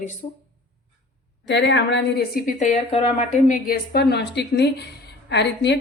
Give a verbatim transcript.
ત્યારે આમળાની રેસીપી તૈયાર કરવા માટે મેં ગેસ પર નોનસ્ટિકની આ રીતની